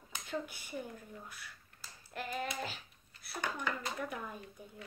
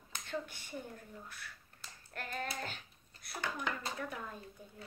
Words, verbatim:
çok işe yarıyor. Ee, şu tornavida daha iyi geliyor.